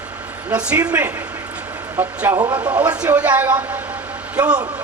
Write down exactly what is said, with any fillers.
नसीब में बच्चा होगा तो अवश्य हो जाएगा। क्यों?